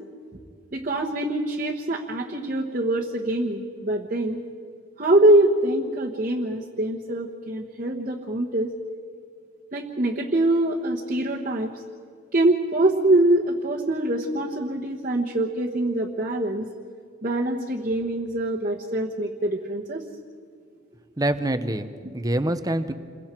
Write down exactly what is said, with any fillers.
because when it shapes the attitude towards the gaming. But then, how do you think uh, gamers themselves can help the counters like negative uh, stereotypes? Can personal uh, personal responsibilities and showcasing the balance balanced gaming's uh, lifestyles make the differences? Definitely, gamers can pl-